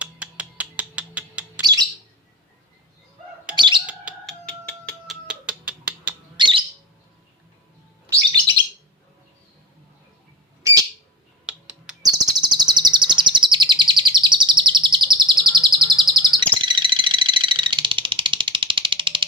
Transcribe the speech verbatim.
(no speech)